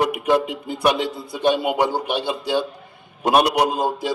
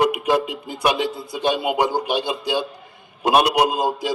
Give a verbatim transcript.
टीका टिप्पणी चालले, त्यांचं काय मोबाईलवर काय करतात, कोणाला बोलायला होते.